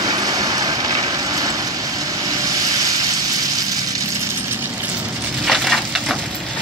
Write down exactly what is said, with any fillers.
(no speech)